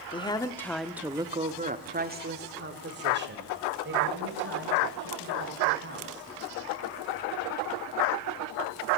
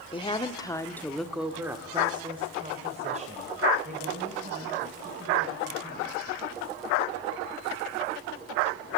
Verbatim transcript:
They haven't time to look over a priceless composition. They have no time to